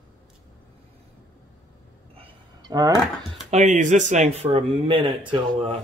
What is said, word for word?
All right, I'm gonna use this thing for a minute till uh,